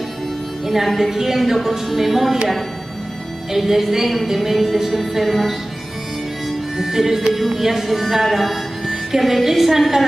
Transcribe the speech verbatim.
enalteciendo con su memoria el desdén de mentes enfermas, mujeres de lluvia sesgada que regresan cada